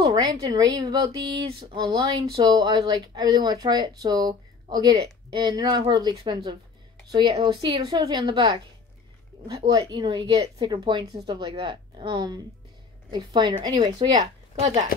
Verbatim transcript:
rant and rave about these online, so I was like, I really want to try it, so I'll get it. And they're not horribly expensive. So yeah, we'll see, it shows you on the back what, you know, you get thicker points and stuff like that. Um, like finer. Anyway, so yeah, got that.